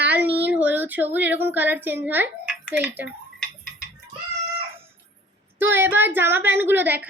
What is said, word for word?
লাল, নীল, হলুদ, সবুজ এরকম কালার চেঞ্জ হয়। তো এইটা তো এবার জামা প্যান্টগুলো দেখা।